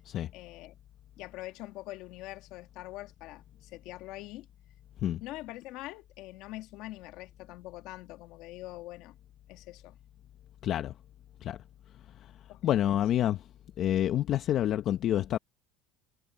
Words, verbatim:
Sí. eh, y aprovecha un poco el universo de Star Wars para setearlo ahí. Hmm. No me parece mal, eh, no me suma ni me resta tampoco tanto, como que digo, bueno, es eso. Claro, claro. Bueno, amiga, eh, un placer hablar contigo de Star Wars.